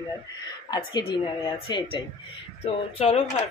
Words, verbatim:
আজকে ডিনারে আছে এটাই। তো চলো